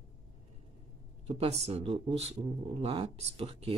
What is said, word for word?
Tô passando os, o lápis, porque